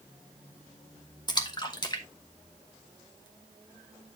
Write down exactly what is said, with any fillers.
(no speech)